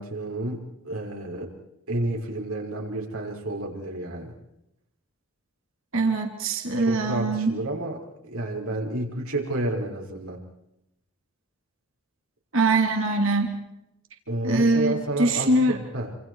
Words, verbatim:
Tarantino'nun e, en iyi filmlerinden bir tanesi olabilir yani. Evet. Çok tartışılır ama yani ben ilk üçe koyarım en azından. Aynen öyle. Ee, Mesela sana düşünü... Heh.